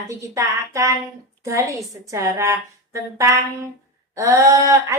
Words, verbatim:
Nanti kita akan gali sejarah tentang uh,